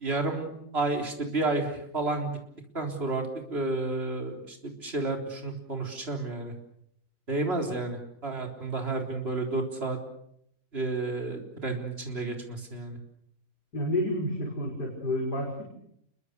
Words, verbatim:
Yarım ay, işte bir ay falan gittikten sonra artık, eee, işte bir şeyler düşünüp konuşacağım yani. Değmez yani hayatımda her gün böyle dört saat, eee, trenin içinde geçmesi yani. Yani ne gibi bir şey konuşacaksın? Böyle basit.